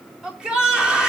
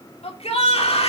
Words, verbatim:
Oh God!